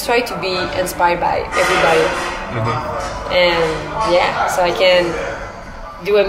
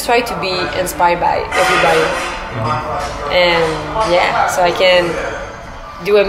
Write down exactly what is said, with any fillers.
Try to be inspired by everybody. Mm-hmm. And yeah, so I can do a